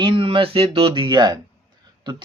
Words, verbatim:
इनमें से दो दिया है तो